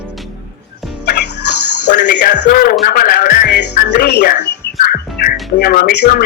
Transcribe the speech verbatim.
Bueno, en mi caso, una palabra es Andría. Mi mamá me hizo una